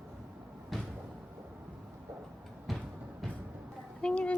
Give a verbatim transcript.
Tingin